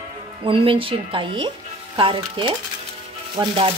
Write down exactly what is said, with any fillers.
ಒಣಮೆಣಸಿನ್ಕಾಯಿ ಖಾರಕ್ಕೆ ಒಂದು